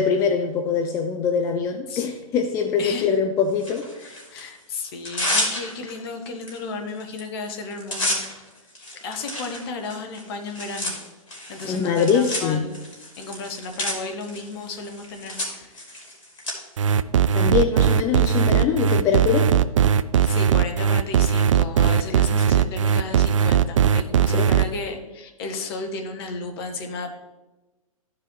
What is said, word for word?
primero y un poco del segundo del avión, que siempre se pierde un poquito. Sí, qué, qué, lindo, qué lindo lugar, me imagino que va a ser hermoso. Hace cuarenta grados en España en verano, entonces en Madrid, no sí. En comparación a Paraguay lo mismo solemos tener. También más o menos es un verano de temperatura. Sí, cuarenta, cuarenta y cinco, a veces la sensación térmica es de cincuenta. Es como si fuera que el sol tiene una lupa encima